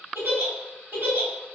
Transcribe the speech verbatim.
(no speech)